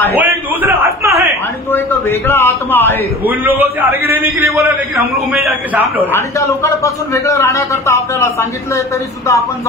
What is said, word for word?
वो एक दूसरा आत्मा है आणि तो एक वेगळा आत्मा आहे। उन लोगों से अलग रहने के लिए बोला, लेकिन हम लोग में जाके शामिल हो। आणि त्या लोकांपासून वेगळं राहण्याकरता आपल्याला सांगितलंय, तरी सुद्धा आपण